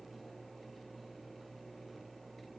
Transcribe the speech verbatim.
(no speech)